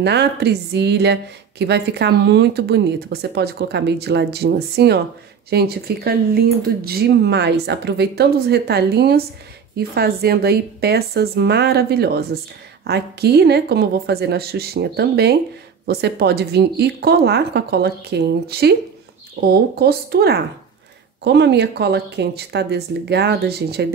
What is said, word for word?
na presilha, que vai ficar muito bonito. Você pode colocar meio de ladinho assim, ó. Gente, fica lindo demais. Aproveitando os retalhinhos e fazendo aí peças maravilhosas. Aqui, né, como eu vou fazer na Xuxinha também, você pode vir e colar com a cola quente ou costurar. Como a minha cola quente tá desligada, gente, aí